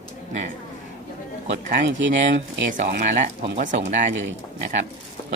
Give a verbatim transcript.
นะกดค้างอีกทีนึง เอ สอง มาแล้วผมก็ส่งได้เลยนะครับ